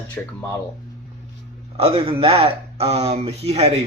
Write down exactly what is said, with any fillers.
Model. Other than that, um, he had a